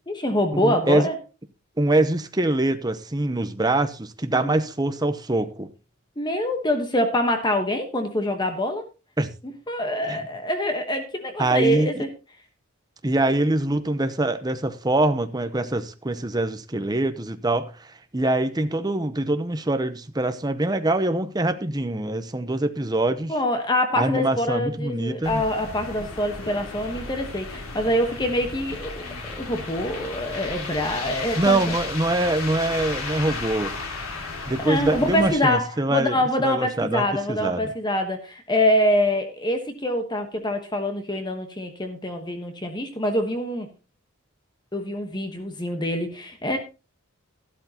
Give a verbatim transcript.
Ixi, robô um, exo, agora? um exoesqueleto assim nos braços que dá mais força ao soco. Meu Deus do céu, para matar alguém quando for jogar bola? Que negócio é Aí, esse? e aí eles lutam dessa, dessa forma, com, com essas, com esses exoesqueletos e tal. E aí tem todo, tem toda uma história de superação, é bem legal e é bom que é rapidinho. É, são doze episódios, Bom, a a parte da animação é história muito de, bonita. a, a parte da história de superação eu me interessei. Mas aí eu fiquei meio que. O robô é, é, bra... é Não, como. não, é, não é, não é, não é robô. Depois dá, Ah, vou dê uma chance, pesquisar, você vou dar vai, uma, vou você dar vai uma gostar, dá uma pesquisada, vou dar uma pesquisada. pesquisada. É, esse que eu tava, que eu tava te falando que eu ainda não tinha, que eu não tenho, vi- não tinha visto, mas eu vi um, eu vi um videozinho dele. É,